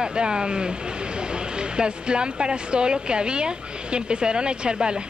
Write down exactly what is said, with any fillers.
Um, las lámparas, todo lo que había, y empezaron a echar bala.